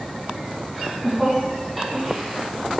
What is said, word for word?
(no speech)